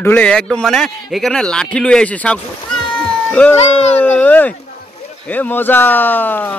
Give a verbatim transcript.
ঢুলে একদম মানে এইকাৰণে লাঠি লৈ আহিছে চাওক এ মজা